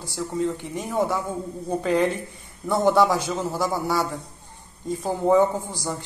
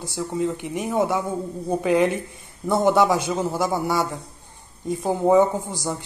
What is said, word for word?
Aconteceu comigo aqui, nem rodava o, o O P L, não rodava jogo, não rodava nada. E foi uma maior confusão.